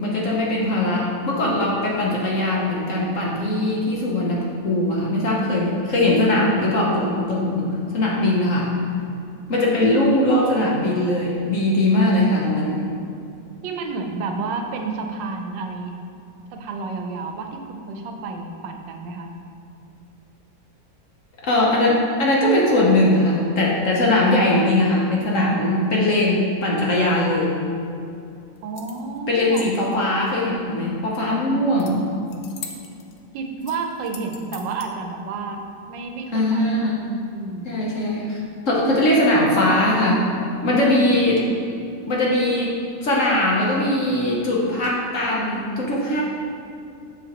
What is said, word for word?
มันจะจะไม่เป็นภาระเมื่อก่อนเราไปปั่นจักรยานเหมือนกันปั่นที่ที่สุวรรณภูมิอะไม่ทราบเคยเคยเห็นสนามหรือเปล่าตรงตรงสนามบินนะคะมันจะเป็นลู่รอบสนามบินเลยดีดีมากเลยค่ะตรงนั้นที่มันเหมือนแบบว่าเป็นสะพานอะไรสะพานลอยยาวๆว่าที่คุณเคยชอบไปปั่นกันไหมคะเอออันนั้นอันนั้นก็เป็นส่วนหนึ่งค่ะแต่แต่สนามใหญ่จริงๆค่ะเป็นสนามเป็นเลนปั่นจักรยานเลยอ๋อเป็นเลนสีฟ้าเคยเห็นไหมฟ้าฟ้าม่วงคิดว่าเคยเห็นแต่ว่าอาจจะแบบว่าไม่ไม่เคยไปใช่ใช่เขาจะเรียกสนามฟ้าค่ะมันจะมีมันจะมีสนามแล้วก็มีจุดพักตามทุกๆห้าง